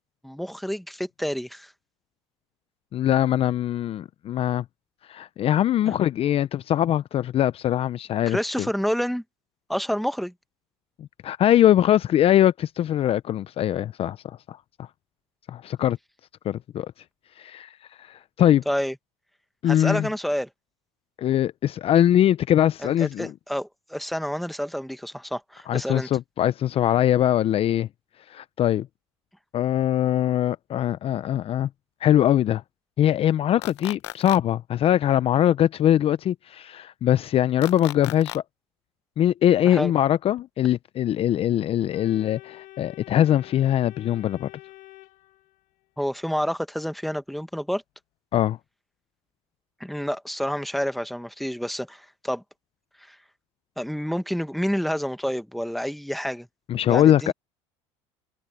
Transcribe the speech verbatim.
مخرج في التاريخ. لا، ما انا م- ما يا عم مخرج ايه؟ انت بتصعبها اكتر. لا بصراحة مش عارف. كريستوفر نولان اشهر مخرج. ايوه يبقى خلاص كده. ايوه كريستوفر كولومبوس. ايوه ايوه صح صح صح صح صح. افتكرت افتكرت دلوقتي. طيب. طيب هسألك امم انا سؤال. إيه، اسألني انت كده. عايز ات- تسألني ات- ات- في- او استنى، وانا اللي سألت امريكا، صح صح. عايز اسأل انت. تنصب عايز تنصب عليا بقى ولا ايه؟ طيب. آه آه آه آه. آه. حلو قوي ده. هي هي المعركة دي صعبة. هسألك على معركة جت في بالي دلوقتي، بس يعني يا رب ما تجاوبهاش بقى. مين ايه ايه إيه حلو. المعركة اللي ال ال ال ال ال آه، اتهزم فيها نابليون بونابرت؟ هو في معركة اتهزم فيها نابليون بونابرت؟ اه. لا الصراحة مش عارف عشان ما افتيش بس. طب ممكن يكون- مين اللي هزمه طيب، ولا اي حاجة؟ مش يعني هقول اديني. لك.